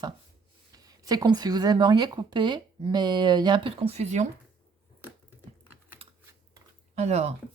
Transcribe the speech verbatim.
C'est confus. Vous aimeriez couper, mais il y a un peu de confusion. Alors,